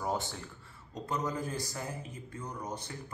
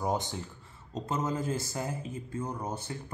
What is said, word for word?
Raw silk. ऊपर वाला जो हिस्सा है ये प्योर रॉ सिल्क